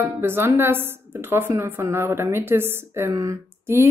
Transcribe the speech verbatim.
besonders Betroffene von Neurodermitis, ähm, die